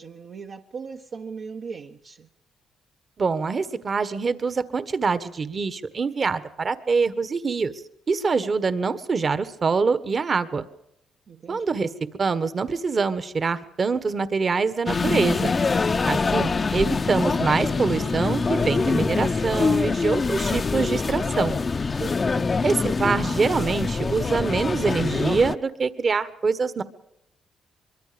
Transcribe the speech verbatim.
diminuir a poluição no meio ambiente? Bom, a reciclagem reduz a quantidade de lixo enviada para aterros e rios. Isso ajuda a não sujar o solo e a água. Quando Entendi. reciclamos, não precisamos tirar tantos materiais da natureza. Assim, evitamos mais poluição que vem de mineração e de outros tipos de extração. Reciclar geralmente usa menos energia do que criar coisas novas.